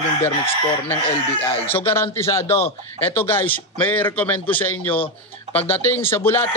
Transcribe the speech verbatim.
yung Vermixpor ng L B I. So garantisado. Ito guys, may recommend ko sa inyo, pagdating sa bulate